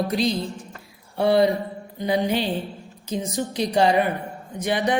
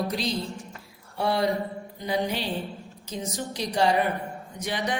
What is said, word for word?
नौकरी और नन्हे किंसुक के कारण ज़्यादा